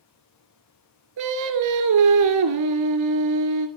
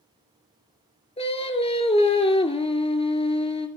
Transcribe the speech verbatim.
(no speech)